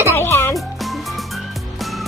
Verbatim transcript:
Diane.